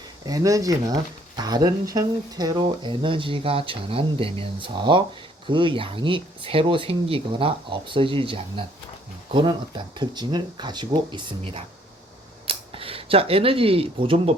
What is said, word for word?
에너지는 다른 형태로 에너지가 전환되면서 그 양이 새로 생기거나 없어지지 않는 그런 어떤 특징을 가지고 있습니다. 자, 에너지 보존법